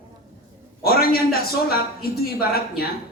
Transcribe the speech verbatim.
Orang yang tidak sholat itu ibaratnya